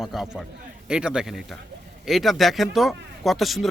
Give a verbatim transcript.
কাপড়। এইটা দেখেন, এটা এইটা দেখেন তো কত সুন্দর